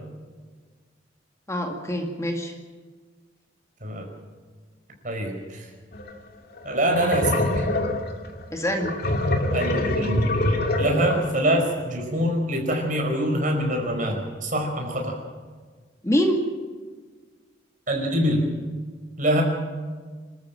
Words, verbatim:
اه، اوكي، ماشي. تمام. طيب، الآن أنا أسألك. اسألني. ال... لها ثلاث جفون لتحمي عيونها من الرماد، صح أم خطأ؟ مين؟ الإبل لها